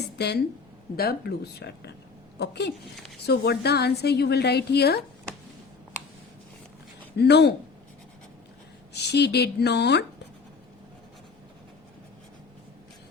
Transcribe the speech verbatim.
than the blue sweater. Okay, so what the answer you will write here? No, she did not